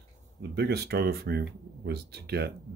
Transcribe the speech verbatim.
The biggest struggle for me was to get